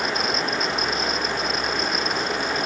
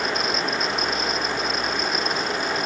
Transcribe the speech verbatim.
(no speech)